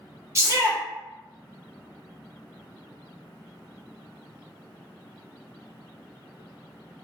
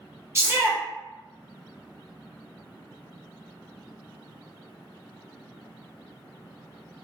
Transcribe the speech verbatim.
Shit!